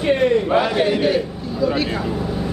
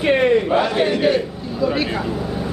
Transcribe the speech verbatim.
Batenge.